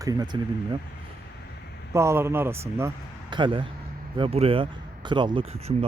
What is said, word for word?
kıymetini bilmiyor. Dağların arasında kale ve buraya krallık, hükümdar